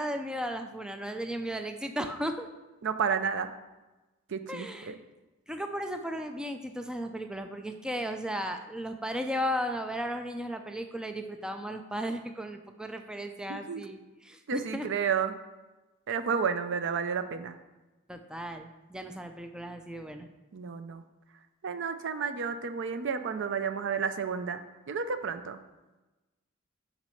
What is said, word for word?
de miedo a la funa, no tenía miedo al éxito. No, para nada. Qué chiste. Creo que por eso fueron bien exitosas esas películas, porque es que, o sea, los padres llevaban a ver a los niños la película y disfrutábamos a los padres con un poco de referencias así. Yo sí creo. Pero fue bueno, ¿verdad? Valió la pena. Total. Ya no salen películas así de buenas. No, no. Bueno, chama, yo te voy a enviar cuando vayamos a ver la segunda. Yo creo que pronto.